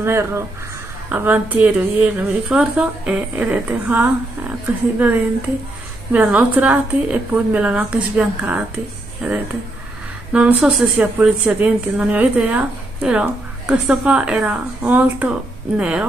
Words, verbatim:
non erro avanti ieri o ieri, non mi ricordo, e vedete qua questi due denti me l'hanno otturati e poi me l'hanno anche sbiancati, vedete. Non so se sia pulizia denti, non ne ho idea, però questo qua era molto nero